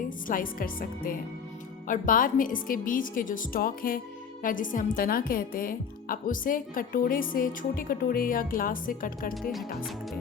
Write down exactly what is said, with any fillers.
Slice कर सकते हैं। और बाद में इसके बीज के जो स्टॉक है या जिसे हम तना कहते हैं, आप उसे कटोरे से, छोटे कटोरे या ग्लास से कट करके हटा सकते हैं।